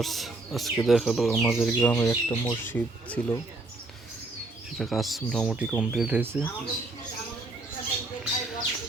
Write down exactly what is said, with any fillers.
আজকে দেখালো আমাদের গ্রামে একটা মসজিদ ছিল, সেটা কাজ মোটামুটি কমপ্লিট হয়েছে।